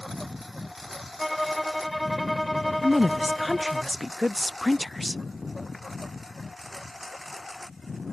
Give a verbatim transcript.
The men of this country must be good sprinters.